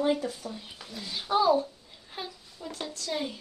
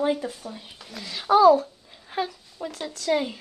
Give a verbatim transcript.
I like the flash. Oh, what's it say?